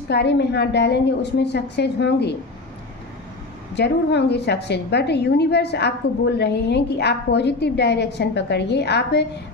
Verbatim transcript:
कार्य में हाथ डालेंगे उसमें सक्सेस होंगे, जरूर होंगे सक्सेस। बट यूनिवर्स आपको बोल रहे हैं कि आप पॉजिटिव डायरेक्शन पकड़िए, आप